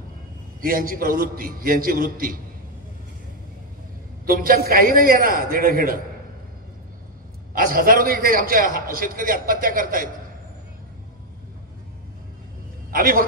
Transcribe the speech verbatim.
ही यांची प्रवृत्ती, ही यांची वृत्ती. तुमच्यात काही नाही आहे ना देणं घेणं. आज हजारो इथे आमच्या शेतकरी आत्महत्या करतायत. आम्ही